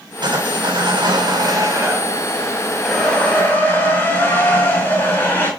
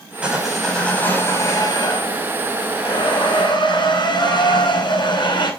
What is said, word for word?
(no speech)